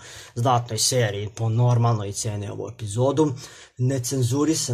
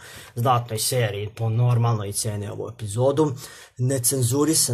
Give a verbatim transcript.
zlatnoj seriji po normalnoj cijeni ovu epizodu. Necenzurisan